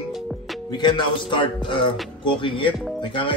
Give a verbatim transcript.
we can now start uh, cooking it.